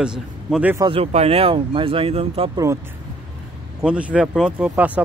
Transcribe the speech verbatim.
Mandei fazer o painel, mas ainda não está pronto. Quando estiver pronto, vou passar